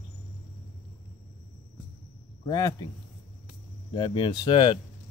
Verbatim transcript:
grafting. That being said,